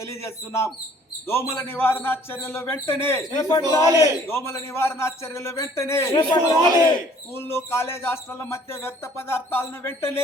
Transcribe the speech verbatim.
తెలియజేస్తున్నాం. దోమల నివారణ చర్యలు వెంటనే చేపట్టాలి. దోమల నివారణ చర్యలు వెంటనే చేపట్టాలి. స్కూళ్ళు, కాలేజ్, హాస్టళ్ల మధ్య వ్యర్థ పదార్థాలను వెంటనే